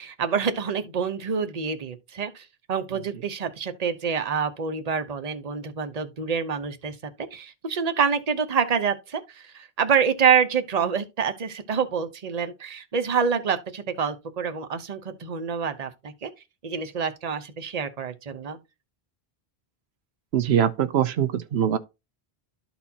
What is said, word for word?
আবার হয়তো অনেক বন্ধুও দিয়ে দিচ্ছে। এবং জি। প্রযুক্তির সাথে, সাথে যে আ পরিবার বলেন, বন্ধু-বান্ধব, দূরের মানুষদের সাথে খুব সুন্দর কানেক্টেড ও থাকা যাচ্ছে। আবার এটার যে ড্রব্যাক টা আছে সেটাও বলছিলেন। বেশ ভাল লাগলো আপনার সাথে গল্প করে এবং অসংখ্য ধন্যবাদ আপনাকে। এই জিনিসগুলো আজকে আমার সাথে শেয়ার করার জন্য। জি, আপনাকেও অসংখ্য ধন্যবাদ।